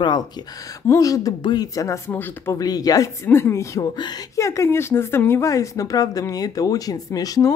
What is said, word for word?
Может быть, она сможет повлиять на нее. Я, конечно, сомневаюсь, но правда мне это очень смешно.